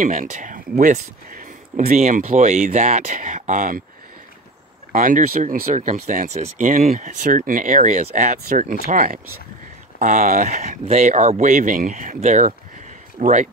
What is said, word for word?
agreement with the employee that um, under certain circumstances, in certain areas, at certain times, uh, they are waiving their right